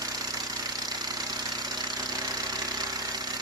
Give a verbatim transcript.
(no speech)